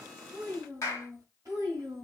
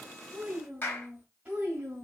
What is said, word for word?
Buyurun. Buyurun.